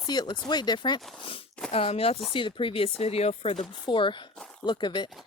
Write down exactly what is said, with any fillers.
See, it looks way different. Um, you'll have to see the previous video for the before look of it.